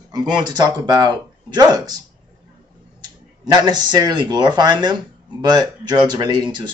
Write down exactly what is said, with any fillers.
I'm going to talk about drugs. Not necessarily glorifying them, but drugs relating to